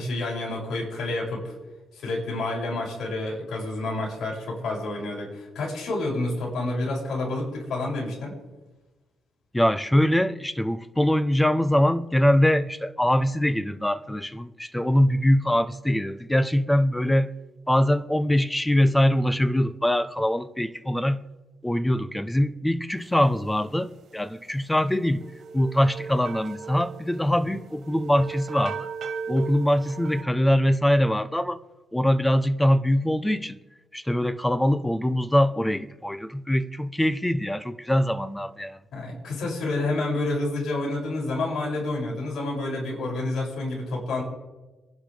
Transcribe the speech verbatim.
yan yana koyup kale yapıp sürekli mahalle maçları, gazozuna maçlar çok fazla oynuyorduk. Kaç kişi oluyordunuz toplamda? Biraz kalabalıktık falan demiştin. Ya şöyle işte bu futbol oynayacağımız zaman genelde işte abisi de gelirdi arkadaşımın. İşte onun bir büyük abisi de gelirdi. Gerçekten böyle bazen on beş kişiyi vesaire ulaşabiliyorduk. Bayağı kalabalık bir ekip olarak oynuyorduk. Ya bizim bir küçük sahamız vardı. Yani küçük saha dediğim bu taşlık alandan bir saha. Bir de daha büyük okulun bahçesi vardı. O okulun bahçesinde de kaleler vesaire vardı ama orada birazcık daha büyük olduğu için işte böyle kalabalık olduğumuzda oraya gidip oynuyorduk. Böyle çok keyifliydi ya. Çok güzel zamanlardı yani. Yani kısa süreli hemen böyle hızlıca oynadığınız zaman mahallede oynuyordunuz ama böyle bir organizasyon gibi toplan